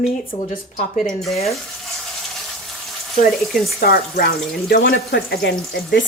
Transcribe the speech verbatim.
meat, so we'll just pop it in there so that it can start browning. And you don't want to put, again, this